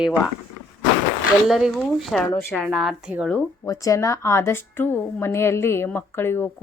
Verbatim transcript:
ದೇವ ಎಲ್ಲರಿಗೂ ಶರಣು ಶರಣಾರ್ಥಿಗಳು. ವಚನ ಆದಷ್ಟು ಮನೆಯಲ್ಲಿ ಮಕ್ಕಳಿಗೂ